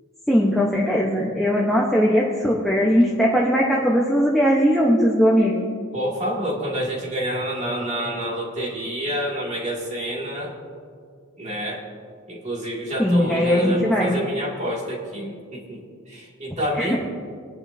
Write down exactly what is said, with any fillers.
Sim, com certeza. Eu, nossa, eu iria super. A gente até pode marcar todas as viagens juntos, do amigo. Por favor, quando a gente ganhar na, na, na na loteria, na Mega Sena, né? Inclusive, já Sim, tô, aí a já, já gente vou fazer a vai. minha aposta aqui. E tá bem?